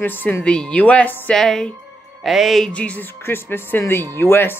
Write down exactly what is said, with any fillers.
Christmas in the U S A. Hey, Jesus Christmas in the U S A.